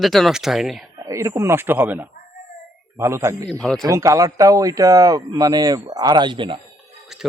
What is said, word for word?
এটা নষ্ট হয়নি, এরকম নষ্ট হবে না, ভালো থাকবে, ভালো এবং কালারটাও এটা মানে আর আসবে না।